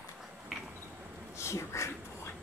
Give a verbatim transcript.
You good boy.